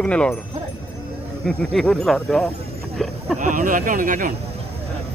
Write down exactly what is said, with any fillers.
नहीं लौट नहीं लौट दो।